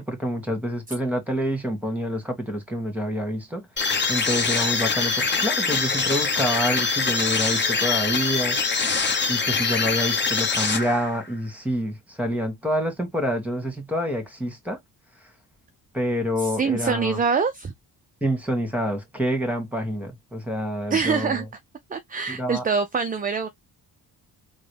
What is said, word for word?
porque muchas veces pues en la televisión ponían los capítulos que uno ya había visto, entonces era muy bacano porque claro, pues yo siempre buscaba algo que yo no hubiera visto todavía, y que si yo no había visto lo cambiaba, y sí, salían todas las temporadas, yo no sé si todavía exista, pero era ¿Simpsonizados? Simpsonizados, qué gran página, o sea, yo El miraba todo fan número